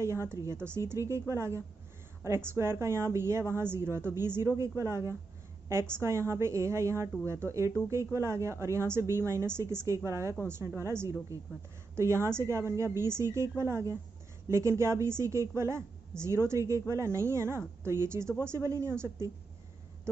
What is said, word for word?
यहाँ थ्री है तो सी थ्री के इक्वल आ गया, और एक्स स्क्वायर का यहाँ बी है वहाँ जीरो है तो बी जीरो के इक्वल आ गया, एक्स का यहाँ पे ए है यहाँ टू है तो ए टू के इक्वल आ गया, और यहाँ से बी माइनस सी किसके इक्वल आ गया, कॉन्स्टेंट वाला जीरो के इक्वल। तो यहाँ से क्या बन गया, बी सी के इक्वल आ गया। लेकिन क्या बी सी के इक्वल है, जीरो थ्री के इक्वल है, नहीं है ना, तो ये चीज़ तो पॉसिबल ही नहीं हो सकती।